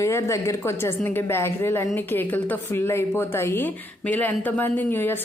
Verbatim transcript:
New year దగ్గరికి వచ్చేసింది. ఇంకా బేకరీలు అన్ని కేకులతో ఫుల్ అయిపోతాయి. మీలో ఎంతమంది న్యూ ఇయర్